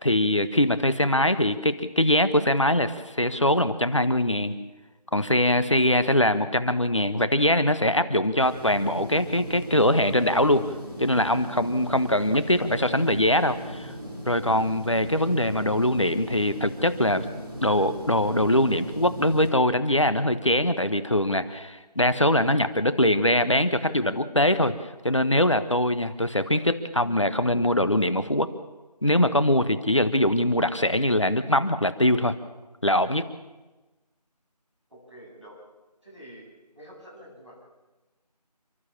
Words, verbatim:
Thì khi mà thuê xe máy thì cái cái, cái giá của xe máy là xe số là một trăm hai mươi ngàn, còn xe xe ga sẽ là một trăm năm mươi ngàn, và cái giá này nó sẽ áp dụng cho toàn bộ các cái cái cái cửa hàng trên đảo luôn, cho nên là ông không không cần nhất thiết là phải so sánh về giá đâu. Rồi còn về cái vấn đề mà đồ lưu niệm thì thực chất là đồ đồ đồ lưu niệm Phú Quốc đối với tôi đánh giá là nó hơi chán, tại vì thường là đa số là nó nhập từ đất liền ra bán cho khách du lịch quốc tế thôi, cho nên nếu là tôi nha, tôi sẽ khuyến khích ông là không nên mua đồ lưu niệm ở Phú Quốc. Nếu mà có mua thì chỉ cần ví dụ như mua đặc sản như là nước mắm hoặc là tiêu thôi là ổn nhất. Ok, được. Thế thì nghe hấp dẫn này, nhưng mà